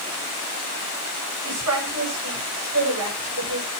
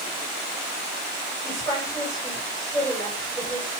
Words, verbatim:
This Francis was still left with his